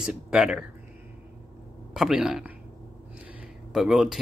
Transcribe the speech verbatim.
Is it better? Probably not. But rotate.